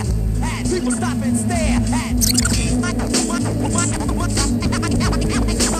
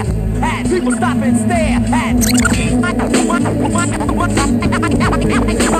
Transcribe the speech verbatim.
and people stop and stare and